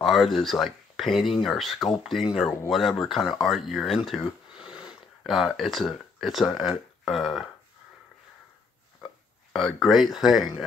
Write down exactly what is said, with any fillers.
art is like painting or sculpting or whatever kind of art you're into, uh, it's a it's a, a, a a great thing.